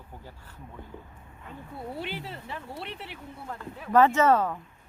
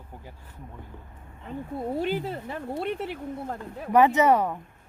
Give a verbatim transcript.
고기가 다 모이네. 아니 그 오리들 난 오리들이 궁금하던데. 맞아.